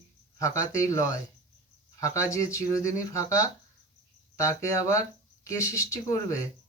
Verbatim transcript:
ফাঁকাতেই লয়। ফাঁকা যে চিরদিনই ফাঁকা, তাকে আবার কে সৃষ্টি করবে?